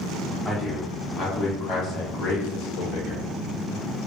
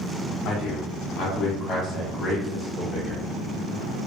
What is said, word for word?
I do. I believe Christ had great physical vigor.